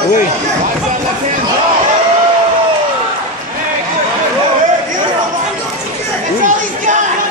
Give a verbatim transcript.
Uy.